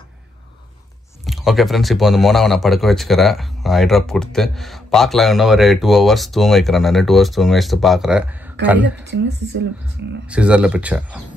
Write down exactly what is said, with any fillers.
Okay friends, இப்போ வந்து மோனாவை நான் படுக்க வச்சுக்கிறேன். ஐ ட்ராப் கொடுத்து பார்க்கலாம். இன்னும் ஒரு டூ ஹவர்ஸ் தூங்க வைக்கிறேன். நான் டூ ஹவர்ஸ் தூங்க வச்சுட்டு பார்க்குறேன். சிசரில் பிடிச்சேன்.